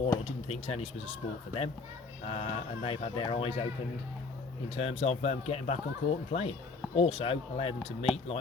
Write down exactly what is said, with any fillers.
or didn't think tennis was a sport for them, uh, and they've had their eyes opened in terms of um, getting back on court and playing. Also allowed them to meet like